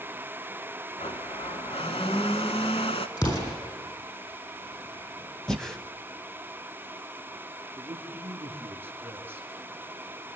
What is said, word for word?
It would be beautiful express.